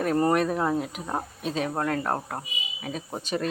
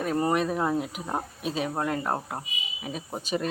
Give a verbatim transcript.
Remove ചെയ്ത് കളഞ്ഞിട്ട് ഇതാ ഇതേപോലെ ഉണ്ടാവും കേട്ടോ. അതിൻ്റെ ചെറിയ